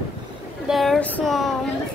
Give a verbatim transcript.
There's some